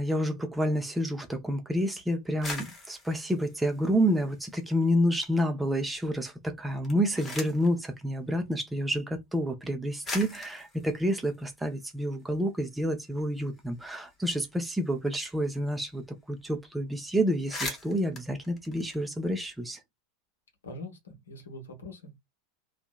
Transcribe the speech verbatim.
Я уже буквально сижу в таком кресле. Прям спасибо те огромное. Вот всё-таки мне нужна была еще раз вот такая мысль вернуться к ней обратно, что я уже готова приобрести это кресло и поставить себе в уголок, и сделать его уютным. Слушай, спасибо большое за нашу вот такую теплую беседу. Если что, я обязательно к тебе еще раз обращусь. Пожалуйста, если будут вопросы